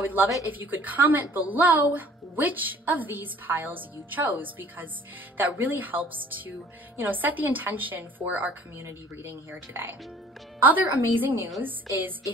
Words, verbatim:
I would love it if you could comment below which of these piles you chose, because that really helps to, you know, set the intention for our community reading here today. Other amazing news is if